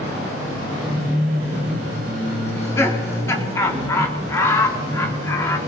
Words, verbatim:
(no speech)